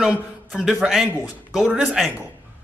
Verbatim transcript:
them from different angles. Go to this angle.